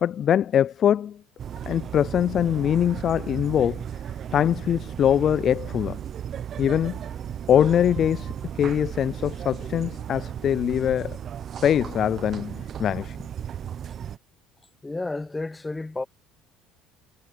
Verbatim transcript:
But when effort and presence and meanings are involved, times feel slower yet fuller. Even ordinary days carry a sense of substance as if they leave a trace rather than vanishing. Yes, that's very powerful.